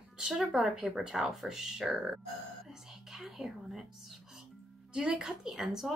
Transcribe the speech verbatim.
Should have brought a paper towel for sure. Uh, there's cat hair on it. Do they cut the ends off?